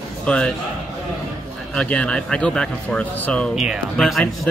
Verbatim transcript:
but again, I, I go back and forth. So yeah, but I, the,